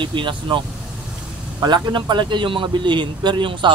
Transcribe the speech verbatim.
Pilipinas, no. Palaki ng palaki yung mga bilihin, pero yung sa